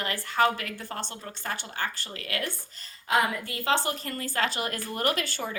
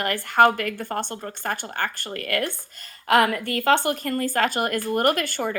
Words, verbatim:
realize how big the Fossil Brooks satchel actually is. Um, the Fossil Kinley satchel is a little bit shorter